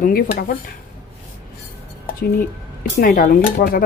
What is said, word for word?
लूँगी फटाफट। चीनी इतना ही डालूंगी, बहुत ज़्यादा